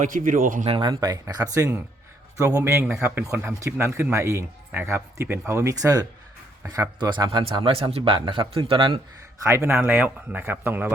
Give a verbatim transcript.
คลิปวิดีโอของทางร้านไปนะครับซึ่งตัวผมเองนะครับเป็นคนทำคลิปนั้นขึ้นมาเองนะครับที่เป็น power mixer นะครับตัว สามพันสามร้อยสามสิบ บาทนะครับซึ่งตอนนั้นขายไปนานแล้วนะครับต้องระวัง